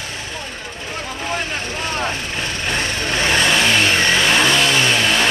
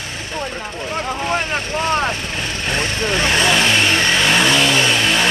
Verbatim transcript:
(no speech)